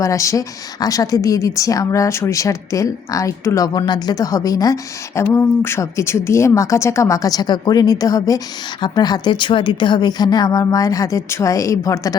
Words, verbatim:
আর আসে আর সাথে দিয়ে দিচ্ছি আমরা সরিষার তেল আর একটু লবণ না দিলে তো হবেই না এবং সব কিছু দিয়ে মাখাচাকা মাখাচাকা করে নিতে হবে। আপনার হাতের ছোঁয়া দিতে হবে এখানে। আমার মায়ের হাতের ছোঁয়ায় এই ভর্তাটা